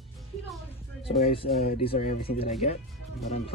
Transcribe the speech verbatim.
So guys, uh, these are everything that I get. But I'm